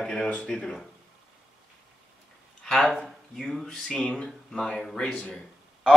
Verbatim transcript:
¿Quién era su título? Have you seen my razor?